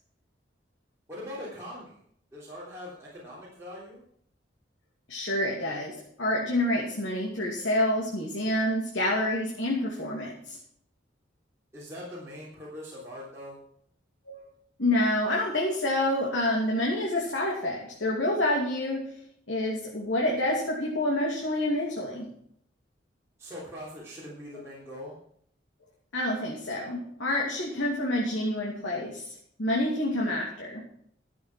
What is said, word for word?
What about economy? Does art have economic value? Sure, it does. Art generates money through sales, museums, galleries, and performance. Is that the main purpose of art, though? No, I don't think so. Um, the money is a side effect. The real value is what it does for people emotionally and mentally. So profit shouldn't be the main goal? I don't think so. Art should come from a genuine place. Money can come after.